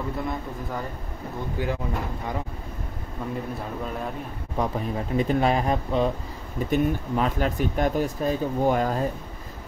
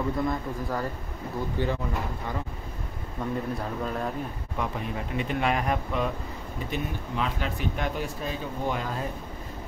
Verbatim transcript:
अभी तो मैं कुछ दिन सारे दूध पी रहा हूँ, लहसुन खा रहा हूँ, मम्मी अपने झाड़ू लगा रही हैं, पापा यहीं बैठे। नितिन लाया है, नितिन मार्शल आर्ट सीखता है तो इसका एक वो आया है